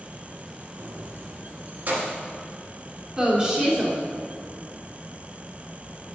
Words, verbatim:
Bow Shizzle.